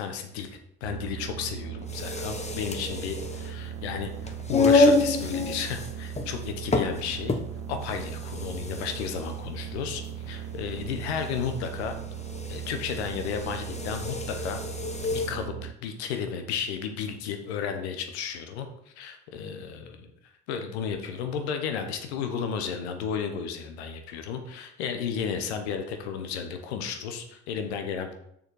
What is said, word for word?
tanesi dil. Ben dili çok seviyorum Serkan. Benim için bir yani uğraş ötesi böyle bir çok etkileyen bir şey. Apayrı bir konu. Onu yine başka bir zaman konuşuruz. E, dil her gün mutlaka e, Türkçeden ya da yabancı dilden mutlaka bir kalıp, bir kelime, bir şey, bir bilgi öğrenmeye çalışıyorum. E, böyle bunu yapıyorum. Bunu da genelde işte bir uygulama üzerinden, Duolingo üzerinden yapıyorum. Eğer ilgilenirsen bir ara tekrar onun üzerinde konuşuruz. Elimden gelen